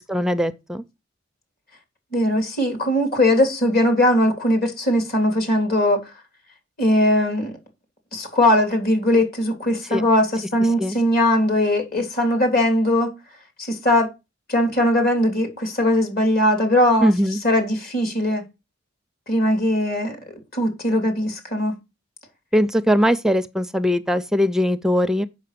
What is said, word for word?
Questo non è detto. Vero, sì. Comunque adesso piano piano alcune persone stanno facendo, ehm, "scuola" tra virgolette su questa Sì, cosa, sì, sì, stanno sì. insegnando e e stanno capendo si sta pian piano capendo che questa cosa è sbagliata, però s Mh-mh. sarà difficile prima che tutti lo capiscano. Penso che ormai sia responsabilità sia dei genitori